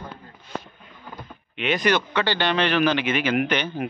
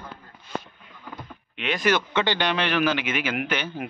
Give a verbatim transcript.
AC ఒక్కటే damage ఉందానికి ఇది అంతే.